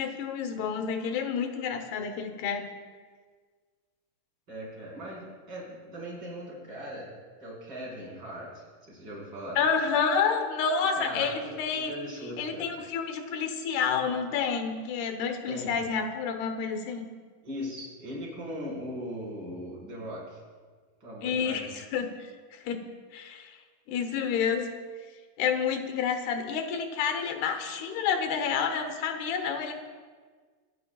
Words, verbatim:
É filmes bons, né, que ele é muito engraçado, aquele cara. É, cara. Mas é, também tem outro cara, que é o Kevin Hart. Não sei se você já ouviu falar. Aham, nossa, Cara, ele ele fez. é absurdo, Ele tem cara. um filme de policial, não tem? Que é dois policiais Tem. em apuro, alguma coisa assim? Isso. Ele com o The Rock. Pô, bom demais, né? Isso, isso mesmo. É muito engraçado. E aquele cara, ele é baixinho na vida real, né? Eu não sabia, não. Ele